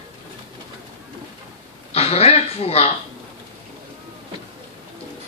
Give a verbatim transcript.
אחרי הקבורה